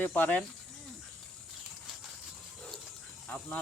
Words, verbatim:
পারেন আপনার